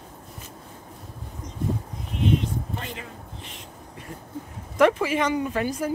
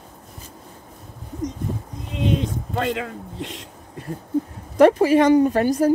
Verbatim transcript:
Spider! Don't put your hand on the fence then.